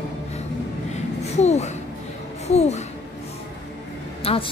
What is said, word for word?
Фух, фух.